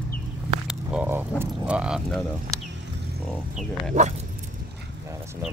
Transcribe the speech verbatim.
Uh oh. Uh uh. No, no. Oh, look at that. Nah, that's another